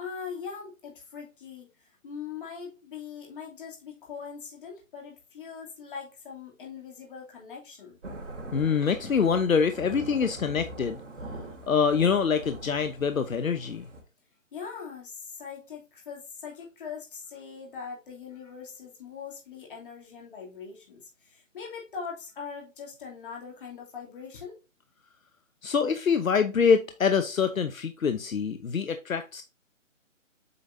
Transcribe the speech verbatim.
Uh, yeah, it freaky. Might be, might just be coincident, but it feels like some invisible connection. Hmm, makes me wonder if everything is connected. Uh, you know, like a giant web of energy. Yeah, psychiatrists, psychiatrists say that the universe is mostly energy and vibrations. Maybe thoughts are just another kind of vibration. So if we vibrate at a certain frequency, we attract